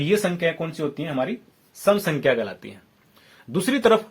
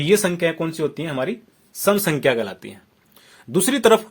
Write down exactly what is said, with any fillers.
ये संख्याएं कौन सी होती हैं, हमारी सम संख्या कहलाती हैं। दूसरी तरफ